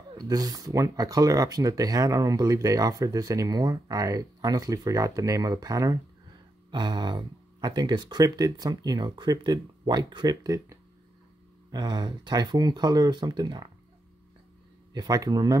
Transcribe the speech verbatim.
this is one a color option that they had. I don't believe they offered this anymore. I honestly forgot the name of the pattern. Uh, I think it's cryptid, some you know, cryptid, white cryptid, uh, typhoon color or something. If I can remember.